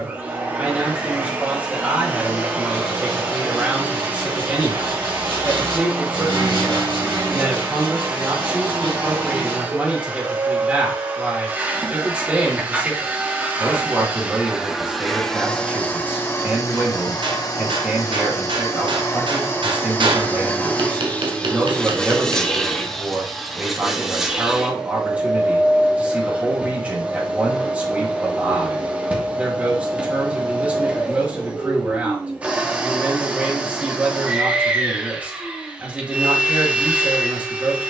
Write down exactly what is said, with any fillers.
announcing spots that I had to, you know, take the fleet around to Pacific anyway. That the fleet would certainly share, and that if Congress did not choose to appropriate enough money to get the fleet back, why, it could stay in the Pacific. Those who are familiar with the state of Massachusetts and New England can stand here and pick out a hundred distinguishing landmarks. And those who have never visited before may find it an unparalleled opportunity to see the whole region at one sweep of the eye. Their boats, the terms of enlistment of most of the crew were out, and the men were waiting to see whether or not to re-enlist, as they did not care to do so unless the boats